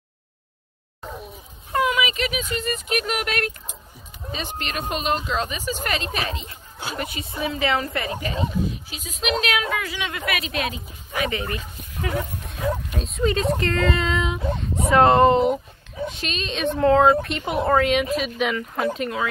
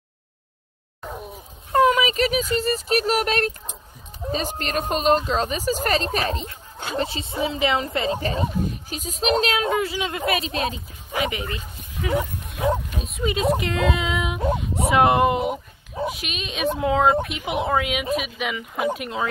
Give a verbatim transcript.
Oh my goodness, who's this cute little baby? This beautiful little girl. This is Fatty Patty, but she's slimmed down Fatty Patty. She's a slimmed down version of a Fatty Patty. Hi, baby. My sweetest girl. So, she is more people-oriented than hunting-oriented.